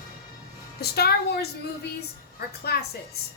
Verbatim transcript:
The Star Wars movies are classics.